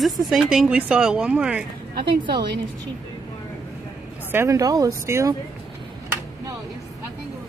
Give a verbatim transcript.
Is this the same thing we saw at Walmart? I think so, and it's cheap. Seven dollars still. No, it's. I think it was